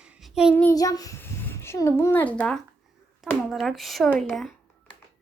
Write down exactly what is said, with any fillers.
yayınlayacağım. Şimdi bunları da tam olarak şöyle